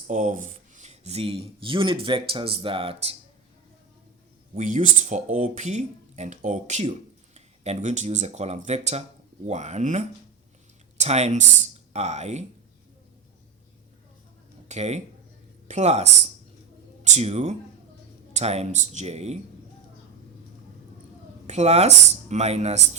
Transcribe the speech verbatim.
of the unit vectors that we used for O P and O Q. And we're going to use a column vector one times I, okay, plus two times J, plus minus